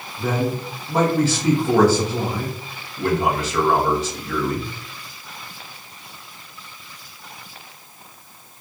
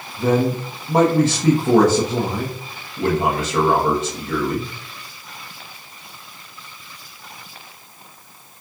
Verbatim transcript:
Then might we speak for a supply? Went on Mister Roberts eagerly.